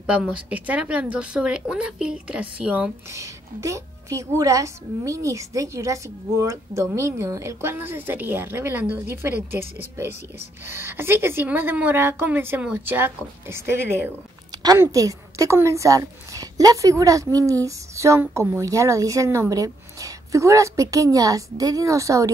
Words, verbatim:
vamos a estar hablando sobre una filtración de figuras minis de Jurassic World Dominion, el cual nos estaría revelando diferentes especies. Así que sin más demora, comencemos ya con este video. Antes de comenzar, las figuras minis son, como ya lo dice el nombre, figuras pequeñas de dinosaurios